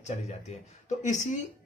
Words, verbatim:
चली जाती है। तो इसी